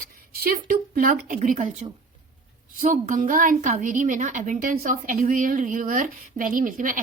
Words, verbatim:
Shift to plug agriculture. So Ganga and Kaveri में ना abundance of alluvial river valley मिलती है.